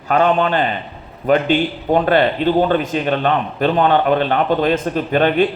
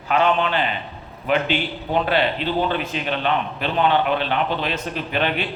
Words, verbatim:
ஹராமான வட்டி போன்ற இது போன்ற விஷயங்கள் எல்லாம் பெருமானார் அவர்கள் நாற்பது வயசுக்கு பிறகு